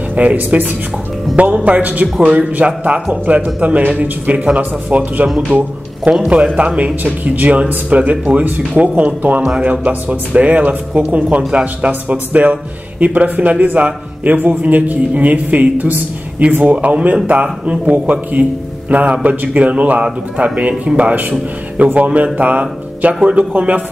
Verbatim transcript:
é, específico. Bom, parte de cor já tá completa também, a gente vê que a nossa foto já mudou completamente aqui de antes para depois, ficou com o tom amarelo das fotos dela, ficou com o contraste das fotos dela. E para finalizar, eu vou vir aqui em efeitos e vou aumentar um pouco aqui na aba de granulado, que está bem aqui embaixo. Eu vou aumentar de acordo com a minha